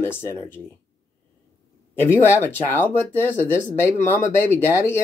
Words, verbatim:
This energy. If you have a child with this, if this is baby mama, baby daddy